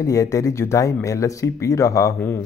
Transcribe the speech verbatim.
लिए तेरी जुदाई में लस्सी पी रहा हूँ।